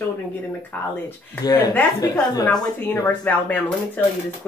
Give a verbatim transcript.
children get into college. Yeah, and that's because yeah, when yes, I went to the University yes. of Alabama, let me tell you this quick